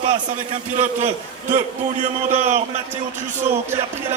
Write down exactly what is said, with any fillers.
passe avec un pilote de Beaulieu-Mandor, Matteo Trusso, qui a pris la